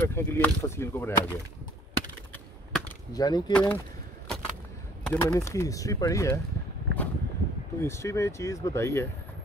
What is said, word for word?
रखने के लिए इस फसील को बनाया गया। यानी कि जब मैंने इसकी हिस्ट्री पढ़ी है तो हिस्ट्री में ये चीज़ बताई है